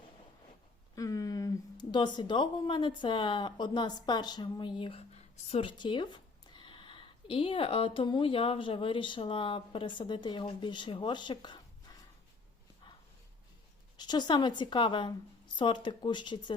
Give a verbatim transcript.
Досить довго в мене, це одна з перших моїх сортів. І тому я вже вирішила пересадити його в більший горщик. Що саме цікаве, сорти кущі – це